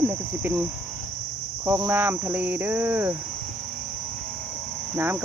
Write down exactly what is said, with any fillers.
นี่ก็จะเป็นคลองน้ำทะเลเด้อน้ำ